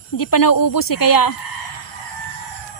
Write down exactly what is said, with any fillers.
Hindi pa nauubos eh, kaya